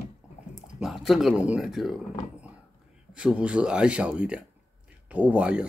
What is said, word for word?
那这个龙呢，就似乎是矮小一点，头发也